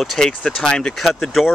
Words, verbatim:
Takes the time to cut the door